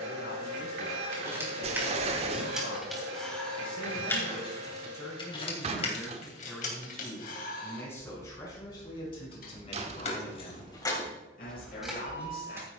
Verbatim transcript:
Every opportunity. Wasn't the problem. The same members returned to Midwinter to carry him to Meso, treacherously attempted to make it all again. As Ariadne sat